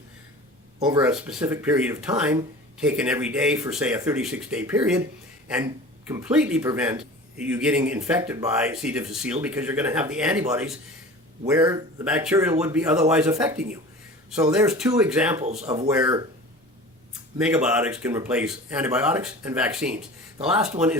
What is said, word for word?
over a specific period of time, taken every day for, say, a thirty-six day period, and completely prevent you getting infected by C. difficile, because you're going to have the antibodies where the bacteria would be otherwise affecting you. So there's two examples of where megabiotics can replace antibiotics and vaccines. The last one is